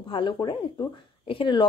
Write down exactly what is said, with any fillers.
ভালো করে একটু এখানে